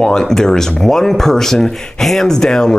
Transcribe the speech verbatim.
There is one person, hands down,